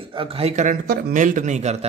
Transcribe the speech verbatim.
High current पर melt नहीं करता।